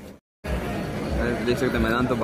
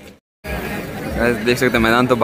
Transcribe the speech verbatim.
देख सकते हैं मैदान तो